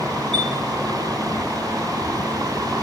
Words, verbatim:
(no speech)